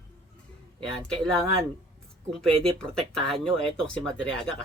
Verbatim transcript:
Yan, kailangan kung pwede protektahan nyo etong si Madariaga